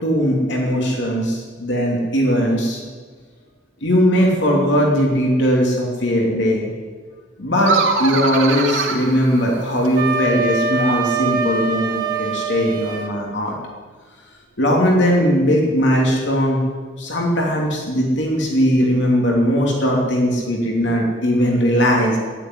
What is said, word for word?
to emotions, then events. You may forget the details of a day, but you always remember how you felt. A small, simple moment can stay in your mi- heart longer than big milestone. Sometimes the things we remember most are things we did not even realize